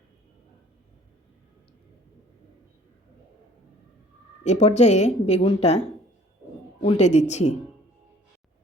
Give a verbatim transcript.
এ পর্যায়ে বেগুনটা উল্টে দিচ্ছি।